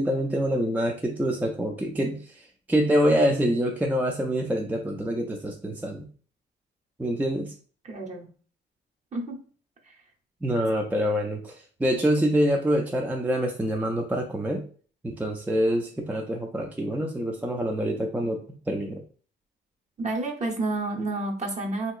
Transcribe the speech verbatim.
también tengo la misma quietud, o sea, como que, que, ¿qué te voy a decir yo que no va a ser muy diferente de pronto a lo que tú estás pensando? ¿Me entiendes? Claro. Ujú. No, pero bueno. De hecho, sí te voy a aprovechar, Andrea, me están llamando para comer. Entonces, qué pena te dejo por aquí. Bueno, si lo estamos hablando ahorita cuando termine. Vale, pues no, no pasa nada.